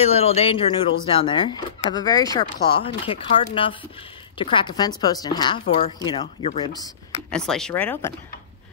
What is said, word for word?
Little danger noodles down there have a very sharp claw and kick hard enough to crack a fence post in half, or, you know, your ribs, and slice you right open.